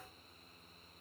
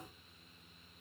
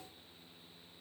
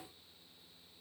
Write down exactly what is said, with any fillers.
(no speech)